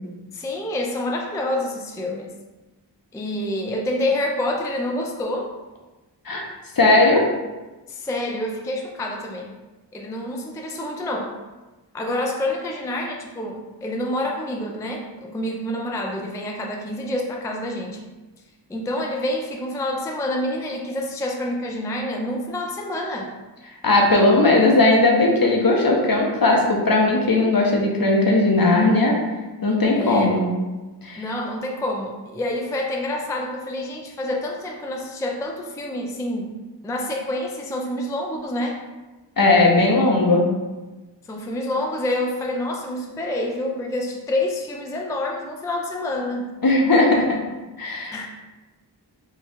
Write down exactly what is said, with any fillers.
Sim, eles são maravilhosos, esses filmes. E eu tentei Harry Potter, ele não gostou. Sério? Sério, eu fiquei chocada também. Ele não, não se interessou muito, não. Agora, as Crônicas de Nárnia, tipo, ele não mora comigo, né? Comigo e com meu namorado. Ele vem a cada quinze dias pra casa da gente. Então, ele vem e fica um final de semana. Menina, ele quis assistir as Crônicas de Nárnia num final de semana. Ah, pelo menos, né? Ainda bem que ele gostou, porque é um clássico. Pra mim, quem não gosta de Crônicas de Nárnia, não tem como. É. Não, não tem como. E aí foi até engraçado, porque eu falei, gente, fazia tanto tempo que eu não assistia tanto filme, assim, na sequência, e são filmes longos, né? É, bem longo. São filmes longos, e aí eu falei, nossa, eu me superei, viu? Porque eu assisti três filmes enormes no final de semana.